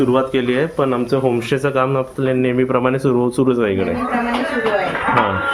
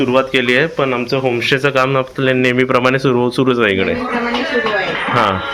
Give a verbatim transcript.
सुरुवात केली आहे, पण आमचं होमस्टेचं काम आपलं नेहमीप्रमाणे सुरू सुरूच आहे इकडे. हां.